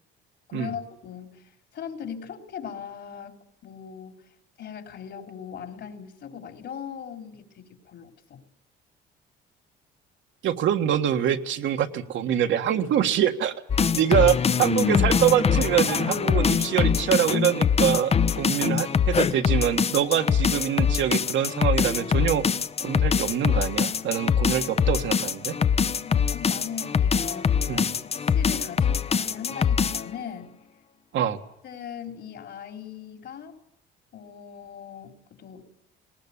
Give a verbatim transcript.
그래 음. 가지고 사람들이 그렇게 막 뭐 대학을 가려고 안간힘을 쓰고 막 이런 게 되게 별로 없어. 야, 그럼 너는 왜 지금 같은 고민을 해? 한국이야. 네가 한국에 살 것 같으면 한국은 입시열이 치열하고 이러니까 고민을 하- 해도 되지만 너가 지금 있는 지역이 그런 상황이라면 전혀 고민할 게 없는 거 아니야? 나는 고민할 게 없다고 생각하는데. 아니 나는 내가 음. 입시를 가지고 고민한다기보다는 어. 어쨌든 이 아이가 어, 또